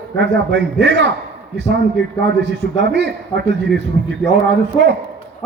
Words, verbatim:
कर्जा बैंक देगा। किसान क्रेडिट कार्ड जैसी सुविधा भी अटल जी ने शुरू की थी और आज उसको